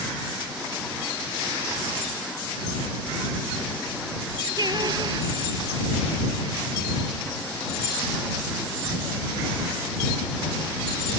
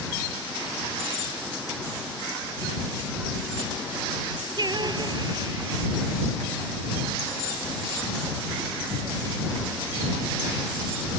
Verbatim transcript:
(no speech)